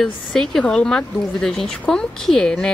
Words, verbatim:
Eu sei que rola uma dúvida, gente, como que é, né?